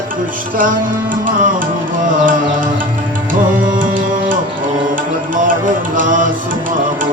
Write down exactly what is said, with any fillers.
Kuştan mahuba ho ho padmar las